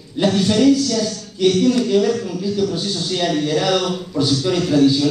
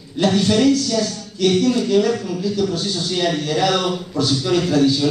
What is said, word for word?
Las diferencias que tienen que ver con que este proceso sea liderado por sectores tradicionales